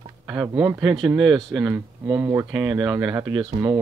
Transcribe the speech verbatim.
I have one pinch in this and then one more can, then I'm gonna have to get some more.